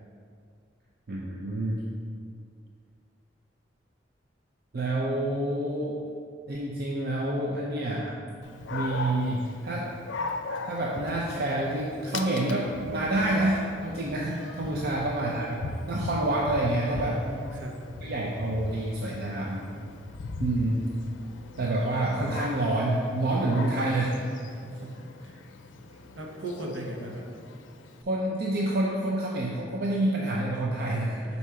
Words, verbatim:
อืมแล้วจริงๆแล้วอันเนี้ยมีถ้าถ้าแบบหน้าแชร์จริงเขมรก็มาได้นะจริงๆนะกัมพูชาก็มาได้นครวัดอะไรเงี้ยก็แบบครับใหญ่โตดีสวยงามอืมแต่แบบว่าค่อนข้างร้อนร้อนเหมือนเมืองไทยเลย แล้วผู้คนเป็นยังไงบ้างครับคนจริงๆคนคนเขมรเขาก็ไม่ได้มีปัญหาอะไรกับคนไทยนะ